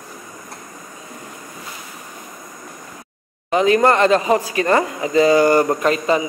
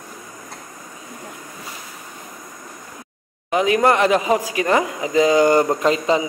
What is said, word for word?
Soalan lima ada hot sikit, ah, ada berkaitan